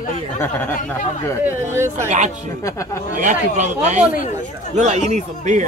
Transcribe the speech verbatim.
No, I'm good. I got you. I got you, brother. Look like you need some beer.